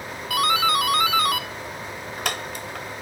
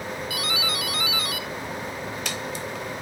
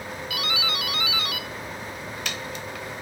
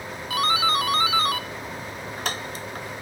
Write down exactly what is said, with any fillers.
(no speech)